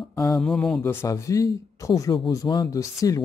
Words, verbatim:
à un moment de sa vie, trouve le besoin de s'éloigner